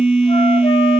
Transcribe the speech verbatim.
(no speech)